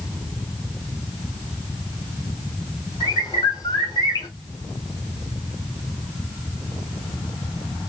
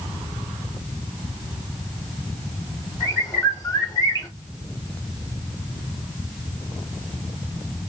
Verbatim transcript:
(no speech)